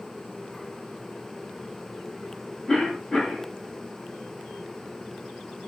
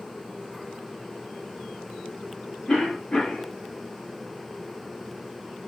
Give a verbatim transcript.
(no speech)